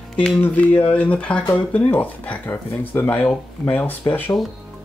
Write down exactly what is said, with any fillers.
in the uh, in the pack opening, or the pack openings, the mail mail special.